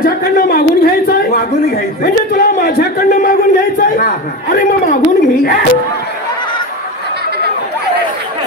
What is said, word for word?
माझ्याकडनं मागून घ्यायचंय मागून घ्यायचं म्हणजे तुला माझ्याकडनं मागून घ्यायचंय अरे मग मागून घे